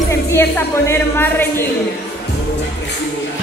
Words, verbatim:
Se empieza a poner más reñido.